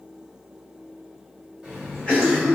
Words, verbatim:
(no speech)